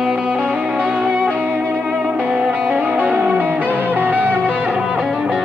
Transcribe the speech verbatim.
(no speech)